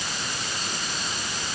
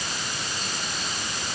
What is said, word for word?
(no speech)